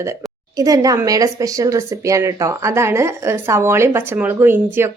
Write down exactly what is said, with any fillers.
ഇതെൻ്റെ അമ്മയുടെ സ്പെഷ്യൽ റെസിപ്പിയാണ് കേട്ടോ. അതാണ് സവോളയും പച്ചമുളകും ഇഞ്ചിയൊക്കെ